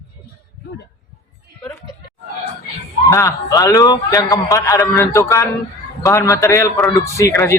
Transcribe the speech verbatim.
Udah. Baru Nah, lalu yang keempat ada menentukan bahan material produksi kerajinan.